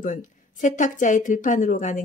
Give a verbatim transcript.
세탁자의 들판으로 가는